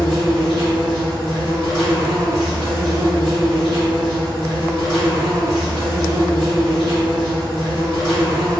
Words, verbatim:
(no speech)